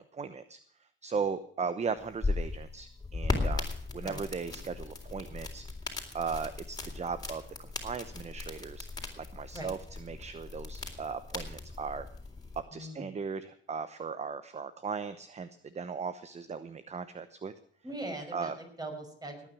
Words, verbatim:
appointments. So uh, we have hundreds of agents, and um, whenever they schedule appointments, uh, it's the job of the compliance administrators like Right. myself to make sure those uh, appointments are up to Mhm. standard uh, for our for our clients, hence the dental offices that we make contracts with. Yeah, they're Uh, not like double scheduled.